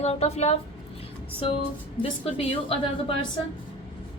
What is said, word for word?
out of love. So this could be you or the other person.